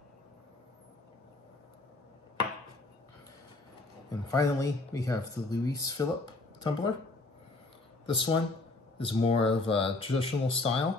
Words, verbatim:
And finally, we have the Louis Philippe tumbler. This one is more of a traditional style.